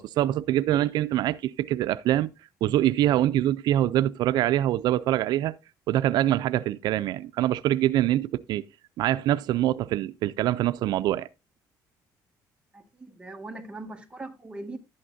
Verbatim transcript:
باختصار ببساطه جدا انا كنت معاكي في فكره الافلام وذوقي فيها وانت ذوقك فيها وازاي بتتفرجي عليها وازاي بتفرج عليها، وده كان اجمل حاجه في الكلام يعني. فانا بشكرك جدا ان انت كنت معايا في نفس النقطه في ال- في الكلام في نفس الموضوع يعني. اكيد، وانا كمان بشكرك وليك